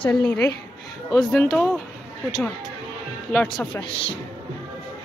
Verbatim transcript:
चल नहीं रहे। उस दिन तो पूछो मत, लॉट्स ऑफ रश।